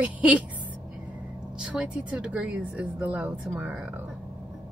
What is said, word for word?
twenty-two degrees is the low tomorrow.